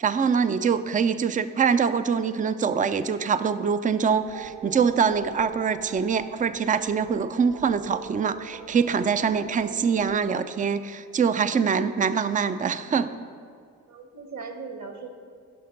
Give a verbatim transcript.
然后呢，你就可以就是拍完照过之后，你可能走了也就差不多五六分钟，你就到那个二分前面，二分铁塔前面会有个空旷的草坪嘛，可以躺在上面看夕阳啊，聊天，就还是蛮蛮浪漫的。